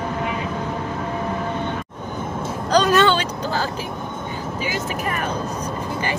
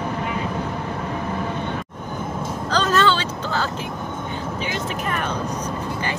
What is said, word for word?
Oh no, it's blocking. There's the cows. You guys